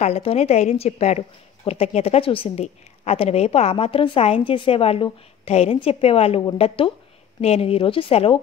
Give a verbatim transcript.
కళ్ళతోనే ధైర్యం చెప్పాడు. కృతజ్ఞతగా చూసింది. అతని వైపు ఆ మాత్రం సాయం చేసేవాళ్ళు, ధైర్యం చెప్పేవాళ్ళు ఉండొద్దు. నేను ఈరోజు సెలవు